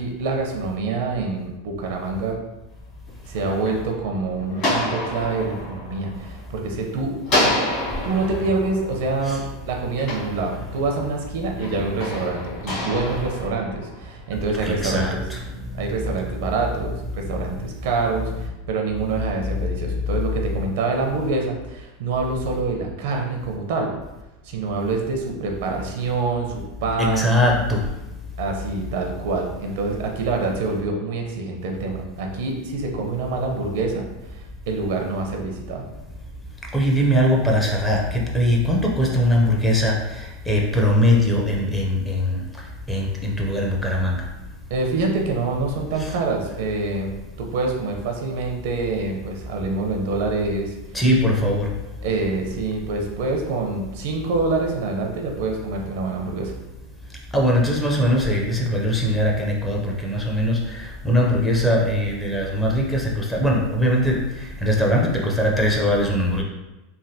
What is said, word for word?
La gastronomía en Bucaramanga se ha vuelto como un punto clave de la economía, porque si tú, tú no te pierdes, o sea, la comida en ningún lado. Tú vas a una esquina y ya hay un restaurante, y tú vas a los restaurantes. Entonces hay restaurantes, hay restaurantes baratos, restaurantes caros, pero ninguno deja de ser delicioso. Entonces lo que te comentaba de la hamburguesa, no hablo solo de la carne como tal, sino hablo de su preparación, su pan. Exacto. Así, tal cual. Entonces aquí la verdad se volvió muy exigente el tema. Aquí si se come una mala hamburguesa, el lugar no va a ser visitado. Oye, dime algo para cerrar. ¿Cuánto cuesta una hamburguesa eh, promedio en, en, en, en, en tu lugar en Bucaramanga? Eh, fíjate que no, no son tan caras. Eh, tú puedes comer fácilmente, pues hablemoslo en dólares. Sí, por favor. Eh, sí, pues puedes con cinco dólares en adelante ya puedes comerte una buena hamburguesa. Ah, bueno, entonces más o menos eh, es el valor similar acá en Ecuador, porque más o menos una hamburguesa eh, de las más ricas te cuesta, bueno, obviamente en restaurante te costará trece dólares una hamburguesa.